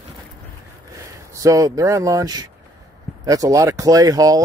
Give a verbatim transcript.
So they're on lunch. That's a lot of clay haul.